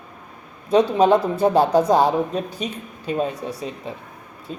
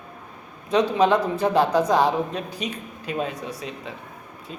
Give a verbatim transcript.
जर तुम्हाला तुमच्या दाताचं आरोग्य ठीक ठेवायचं असेल तर. ठीक.